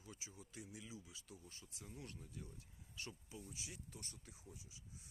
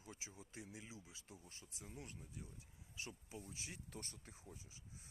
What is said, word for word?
того, чого ти не любиш, того, що це нужно робити, щоб отримати те, що ти хочеш.